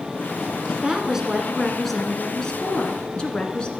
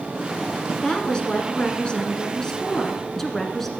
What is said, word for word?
That was what the representative was for, to represent.